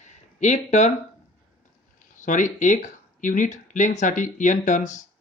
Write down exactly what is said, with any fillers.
एक turn sorry एक unit लेंथसाठी N turns